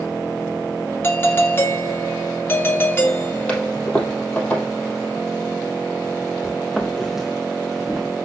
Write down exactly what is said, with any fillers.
(no speech)